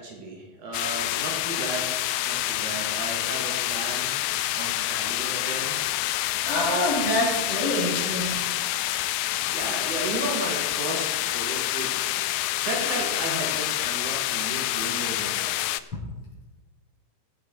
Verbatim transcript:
Actually, uh, not too bad, not too bad. I have a plan on traveling again. Oh, that's great. Yeah, yeah, you know my first solo trip felt like I had just unlocked a new game mode.